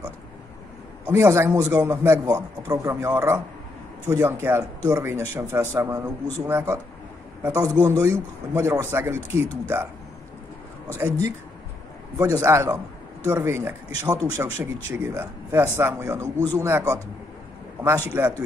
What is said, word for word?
A Mi Hazánk mozgalomnak megvan a programja arra, hogy hogyan kell törvényesen felszámolni a no-go zónákat, mert azt gondoljuk, hogy Magyarország előtt két út áll. Az egyik, vagy az állam törvények és hatóságok segítségével felszámolja a no-go zónákat, a másik lehetőség